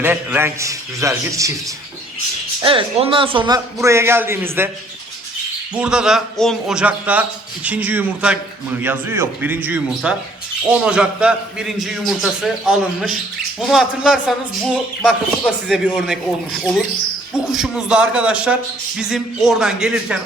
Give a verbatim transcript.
Ve renk güzel bir çift. Evet, ondan sonra buraya geldiğimizde burada da on Ocak'ta ikinci yumurta mı yazıyor? Yok, birinci yumurta. on Ocak'ta birinci yumurtası alınmış. Bunu hatırlarsanız bu, bakın bu da size bir örnek olmuş olur. Bu kuşumuz da arkadaşlar bizim oradan gelirken